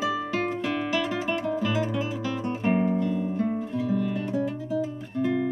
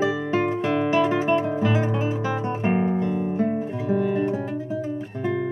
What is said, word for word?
(no speech)